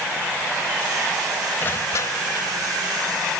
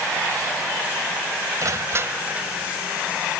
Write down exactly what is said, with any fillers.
(no speech)